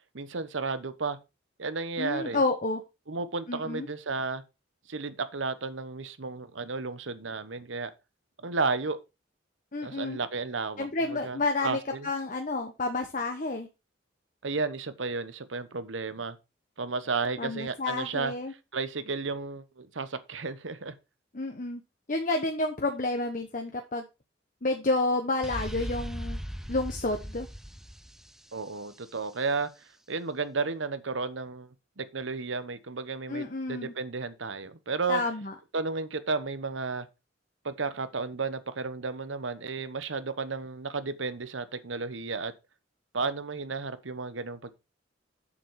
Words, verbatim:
Minsan sarado pa. Eh, ang Hmm, nangyayari, oo. pumupunta kami Mm. dun sa silid-aklatan ng mismong ano, lungsod namin kaya ang layo. Tas ang Mm. laki, ang lawak Siyempre ma kumbaga marami ka hassle. pang ano, pamasahe. Ayan, isa pa yun, isa pa yung problema, pamasahe kasi nga ano siya, Pamasahe. tricycle yung sasakyan. Mm. Yun nga din yung problema minsan kapag medyo malayo yung lungsod. Oo, totoo. Kaya ayun, maganda rin na nagkaroon ng teknolohiya, may kumbaga may Mm. maidedependehan tayo. Pero Tama. tatanungin kita, may mga pagkakataon ba na pakiramdam mo naman, eh, masyado ka ng nakadepende sa teknolohiya at paano mo hinaharap yung mga gano'ng pag